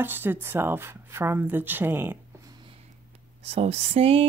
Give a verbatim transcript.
itself from the chain. So same